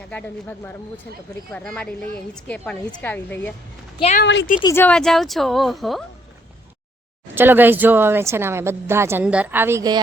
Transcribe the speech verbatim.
Garden વિભાગમાં રમવું છે તો ઘડીક વાર રમાડી લઈએ, હિંચકે પણ હિંચકાવી લઈએ. ક્યાં વળી તીતી જોવા જાવ છો? ઓહો, ચલો ગાઈસ જો હવે છે ને અમે બધા જ અંદર આવી ગયા.